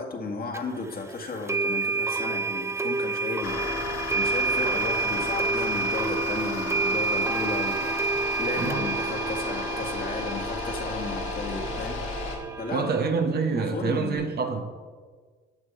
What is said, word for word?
من وهو عنده تسعتاشر ولا تمنتاشر سنة كان التليفون كان شايل كان شايل فرقة الواحد يصعد بيها من الدولة التانية من الدولة الأولى، لعب مع منتخب كأس كأس العالم وخد كأس العالم مع إيطاليا، فاهم؟ هو فلا تقريبا زي المفروض تقريبا زي الحضر.